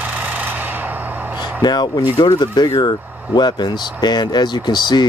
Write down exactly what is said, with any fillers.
Now when you go to the bigger weapons, and as you can see